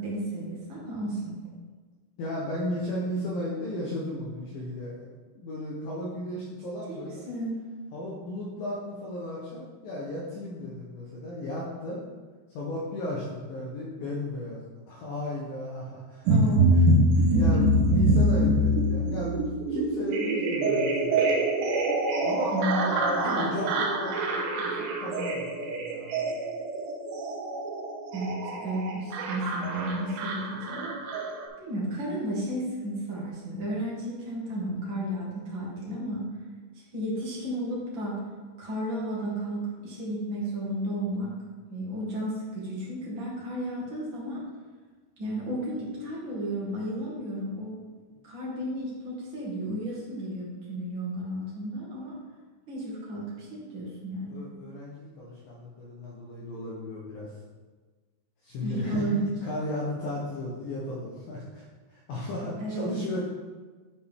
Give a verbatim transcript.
deniz sevgilisinden alsın. Ya ben geçen Nisan ayında yaşadım onu şeyde. Böyle hava güneşli falan Ciddi böyle. misin? Hava bulutlandı falan akşam. Ya yatayım dedim mesela. Yattım. Sabah bir açtım perdeyi bembeyaz. Hayda. Ya Nisan ayındayız ya. Ya bu kimse üzülmüyor mesela. Ama hani artık Ocak'ta falan çok takılmıyorsun ya. Evet, garipmiş insanların öyle hissedebileceği. Bilmiyorum. Karın da şey sıkıntısı var şimdi. Öğrenciyken tamam kar yağdı tatil ama şimdi yetişkin olup da karlı havada kalkıp işe gitmek zorunda olmak e, o can sıkıcı. Çünkü ben kar yağdığı zaman yani o gün iptal oluyorum, ayılamıyorum. O kar beni hipnotize ediyor. Uyuyasım geliyor bütün gün yorgan altında ama mecbur kalkıp işe gidiyorsun yani. Ö- öğrencilik alışkanlıklarından dolayı da olabiliyor biraz. Şimdi Olabilir. kar yağdı tatil oldu yatalım. Ama Evet. çalışıyor